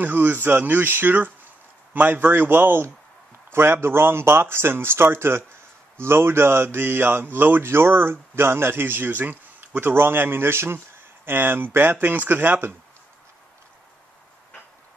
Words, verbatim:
who's a new shooter might very well grab the wrong box and start to load uh, the uh, load your gun that he's using with the wrong ammunition, and bad things could happen.